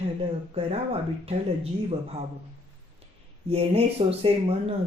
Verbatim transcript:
विठ्ठल करावा विठ्ठल जीव भाव. येणे सोसे मन